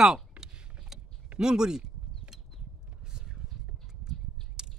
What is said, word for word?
好，蒙古的。